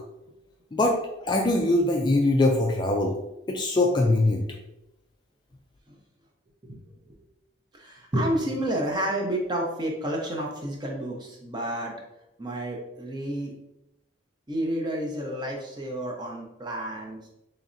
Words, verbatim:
But I do use my e-reader for travel. It's so convenient. I'm similar. I have a bit of a collection of physical books, but my re- e-reader is a lifesaver on plans.